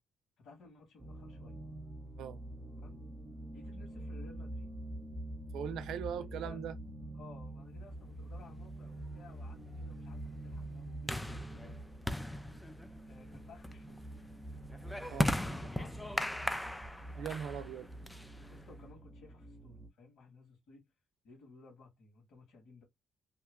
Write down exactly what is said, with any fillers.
هتعرف ان الماتش متاخر شويه. اه تمام. لقيت اتنين صفر لريال مدريد. فقلنا حلو قوي الكلام ده. اه وبعد كده اصلا كنت بدور على الموقع وبتاع وقعدت كده مش عارف انزل الحمام. يا فلان يا نهار ابيض. وكمان كنت شايفها في ستوري، فاهم؟ واحد نازل ستوري لقيته بيقول اربعة اتنين، قلت ماتش قديم بقى.